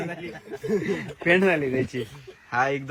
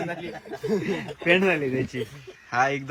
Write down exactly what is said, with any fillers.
Paint झाली त्याची. हा एकदम